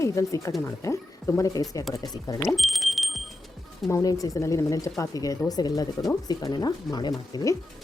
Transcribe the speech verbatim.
ಇದರಲ್ಲಿ ಸೀಕರಣೆ ಮಾಡುತ್ತೆ, ತುಂಬಾ ಟೇಸ್ಟಿಯಾಗಿ ಬರುತ್ತೆ ಸೀಕರಣೆ. ಮಾವಿನ ಹಣ್ಣು ಸೀಸನಲ್ಲಿ ನಮ್ಮ ಮನೇಲಿ ಚಪಾತಿಗೆ, ದೋಸೆಗೆಲ್ಲದಕ್ಕೂ ಸೀಕರಣೆನ ಮಾಡೇ ಮಾಡ್ತೀವಿ.